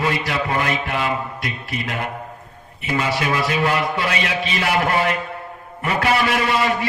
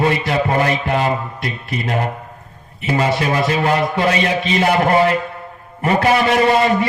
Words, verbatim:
বইটা পড়াইতাম, ঠিক কিনা? এই মাসে মাসে ওয়াজ করাইয়া কি লাভ হয়? মোকামের ওয়াজ